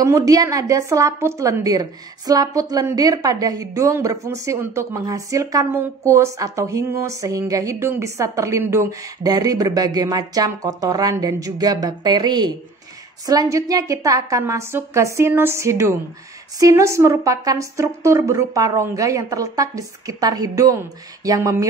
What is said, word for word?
Kemudian ada selaput lendir. Selaput lendir pada hidung berfungsi untuk menghasilkan mungkus atau hingus sehingga hidung bisa terlindung dari berbagai macam kotoran dan juga bakteri. Selanjutnya kita akan masuk ke sinus hidung. Sinus merupakan struktur berupa rongga yang terletak di sekitar hidung yang memiliki